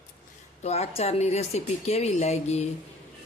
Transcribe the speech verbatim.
તો આચારની રેસીપી કેવી લાગી